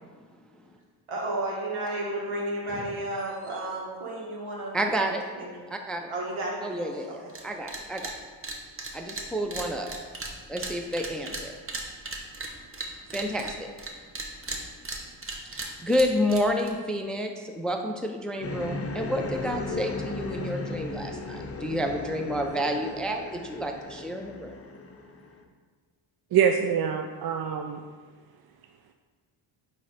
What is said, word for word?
Uh-oh, are you not able to bring anybody up? Um, Queen, you wanna? I got it. I got it. Oh, you got it? Oh, yeah, yeah, yeah. I got it. I got it. I just pulled one up. Let's see if they answer. Fantastic. Good morning, Phoenix. Welcome to the dream room. And what did God say to you in your dream last night? Do you have a dream or a value add that you'd like to share in the room? Yes, ma'am. Um,